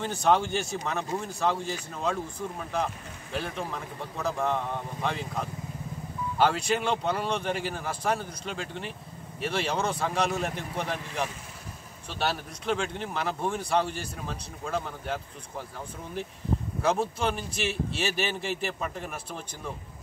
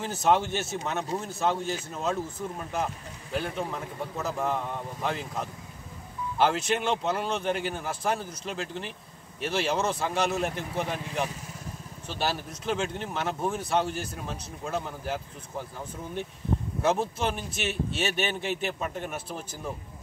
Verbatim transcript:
భూమిని సాగు చేసి మన భూమిని సాగు చేసిన వాళ్ళు ఉసూరుమంట వెళ్ళటం మనకి కూడా భావ్యం కాదు. ఆ విషయంలో పొలంలో జరిగిన నష్టాన్ని దృష్టిలో పెట్టుకుని ఏదో ఎవరో సంఘాలు లేకపోతే ఇంకో దానికి కాదు, సో దాన్ని దృష్టిలో పెట్టుకుని మన భూమిని సాగు చేసిన మనిషిని కూడా మనం జాగ్రత్త చూసుకోవాల్సిన అవసరం ఉంది. ప్రభుత్వం నుంచి ఏ దేనికైతే పంటకు నష్టం వచ్చిందో